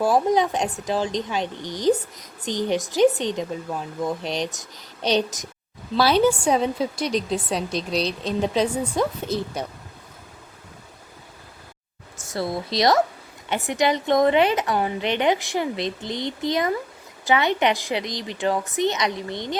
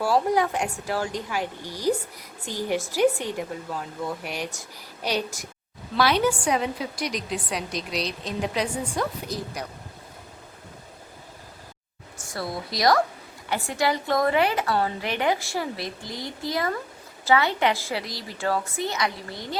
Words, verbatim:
Formula of acetaldehyde is C H three C double bond OH at minus seven hundred fifty degrees centigrade in the presence of ether. So here acetyl chloride on reduction with lithium tritertiary butoxy aluminium